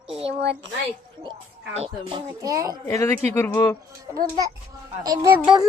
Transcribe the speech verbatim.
এটাতে কি করবো?